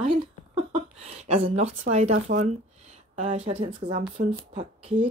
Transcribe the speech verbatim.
Nein, also noch zwei davon. Ich hatte insgesamt fünf Pakete.